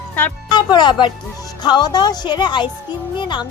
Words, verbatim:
তারপর আবার কি খাওয়া দাওয়া সেরে আইসক্রিম নিয়ে নাম